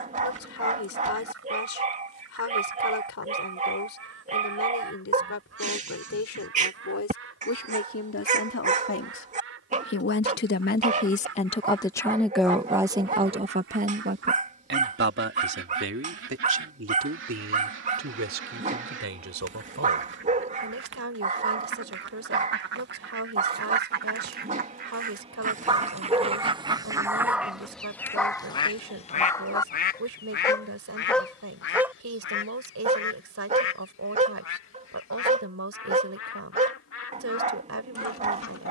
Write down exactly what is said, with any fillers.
Watch how his eyes flash, how his color comes and goes, and the many indescribable gradations of voice which make him the center of things. He went to the mantelpiece and took up the China girl rising out of a pen wiper. And Baba is a very fetching little being to rescue from the dangers of a fall. The next time you find such a person, look how his eyes flash, how his color comes and goes, and the many indescribable gradations of voice which make him the center of things. He is the most easily excited of all types, but also the most easily calm. Toast to every movement and